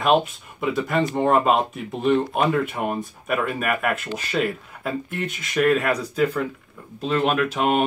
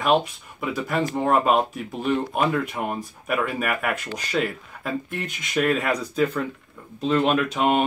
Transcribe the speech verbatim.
helps, but it depends more about the blue undertones that are in that actual shade. And each shade has its different blue undertones.